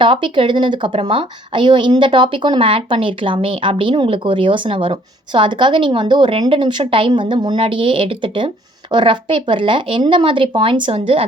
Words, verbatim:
Topic எழுதுனதுக்கப்புறமா ஐயோ இந்த டாப்பிக்கும் நம்ம ஆட் பண்ணியிருக்கலாமே அப்படின்னு உங்களுக்கு ஒரு யோசனை வரும். ஸோ அதுக்காக நீங்கள் வந்து ஒரு ரெண்டு நிமிஷம் டைம் வந்து முன்னாடியே எடுத்துகிட்டு ஒரு ரஃப் பேப்பரில் எந்த மாதிரி பாயிண்ட்ஸ் வந்து